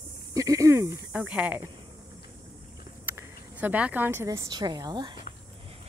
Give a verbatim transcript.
Okay, so back onto this trail.